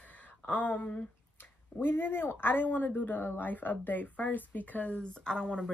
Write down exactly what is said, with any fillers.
Um, we didn't, I didn't want to do the life update first because I don't want to bring